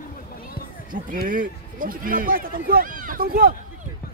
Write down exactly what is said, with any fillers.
Je vous prie, je vous prie. T'attends quoi? T'attends quoi?